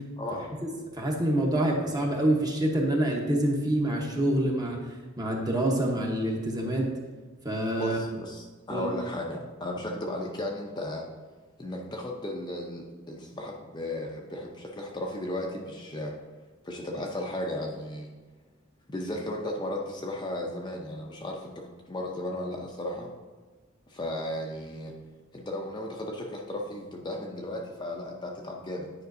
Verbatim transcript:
آه. فحاسس فحاسس إن الموضوع هيبقى صعب أوي في الشتا إن أنا ألتزم فيه مع الشغل، مع مع الدراسة، مع الالتزامات. ف بُص، بُص، أنا هاقول لك آه. حاجة، أنا مش هاكدب عليك يعني أنت إنك تاخد ال ال السباحة ب ب بشكل احترافي دلوقتي مش مش هتبقى أسهل حاجة يعني، بالذات لو أنت اتمرنت السباحة زمان، يعني أنا مش عارف أنت كنت بتتمرن زمان والّا لأ الصراحة، فيعني أنت لو ناوي تاخدها بشكل احترافي وتبدأها من دلوقتي فلأ أنت هتتعب جامد.